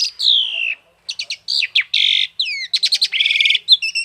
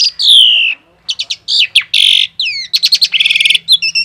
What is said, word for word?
(no speech)